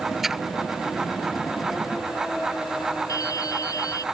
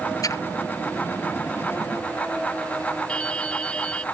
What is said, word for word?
(no speech)